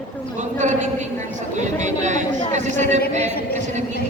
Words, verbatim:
Contradicting sa to yung guidelines. Kasi sa DepEd, kasi nag